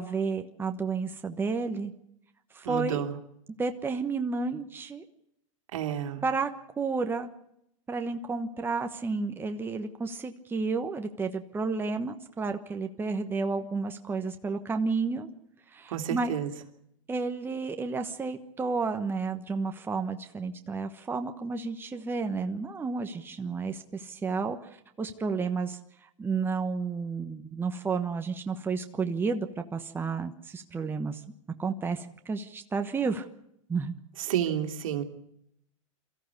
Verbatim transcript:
ver a doença dele, foi Mudou. determinante É. para a cura, para ele encontrar, assim, ele ele conseguiu, ele teve problemas, claro que ele perdeu algumas coisas pelo caminho, Com mas certeza. ele ele aceitou, né, de uma forma diferente, então é a forma como a gente vê, né, não, a gente não é especial, os problemas não não foram a gente não foi escolhido para passar esses problemas, acontecem porque a gente está vivo, né. Sim, sim.